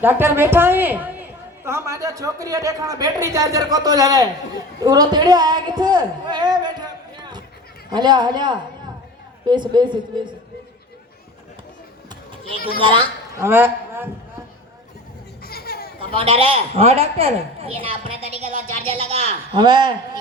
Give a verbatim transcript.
doctor बैठा है तो हम आजा छोकरी देखा बैटरी चार्जर को तो जावे उरो तेड़े आया किथे ए बैठा हल्या हल्या बेस बेस बेस ठीक जरा હવે कंपाउंडर हां डॉक्टर ये ना अपने तरीके का चार्जर लगा હવે